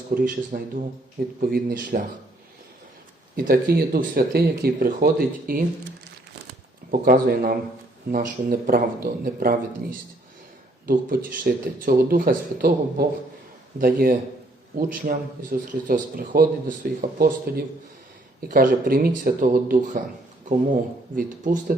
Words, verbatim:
скоріше знайду відповідний шлях. І такий є Дух Святий, який приходить і показує нам нашу неправду, неправедність. Дух Потішитель. Цього Духа Святого Бог дає учням. Ісус Христос приходить до своїх апостолів і каже: прийміть Святого Духа, кому відпустите